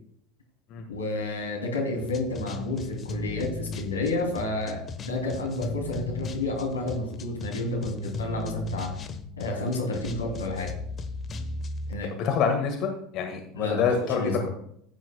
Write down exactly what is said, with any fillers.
إمم. وده كان ايفنت معمول في الكليات في اسكندريه، فده كان اكبر فرصه ان انت تروح تبيع اكبر عدد من الخطوط. يعني اليوم ده كنت بتطلع مثلا بتاع آه، خمسة وتلاتين خط ولا حاجه هناك. بتاخد عليهم نسبة يعني ولا ده بالظبط تارجتك؟ بالظبط